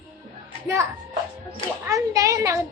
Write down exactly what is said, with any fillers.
Na, upuan dahil na